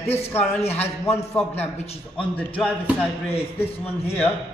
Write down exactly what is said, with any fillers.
This car only has one fog lamp, which is on the driver's side rear. This one here.